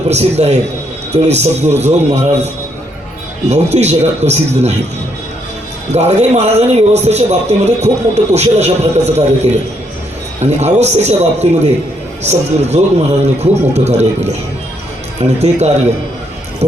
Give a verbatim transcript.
प्रसिद्ध आहे तेवढे सद्गुरू जोग महाराज भौतिक जगात प्रसिद्ध नाही। गाडगे महाराजांनी व्यवस्थेच्या बाबतीमध्ये खूप मोठं कुशल अशा प्रकारचं कार्य केलं आणि अवस्थेच्या बाबतीमध्ये सद्गुरू जोग महाराजांनी खूप मोठं कार्य केलं आणि ते कार्य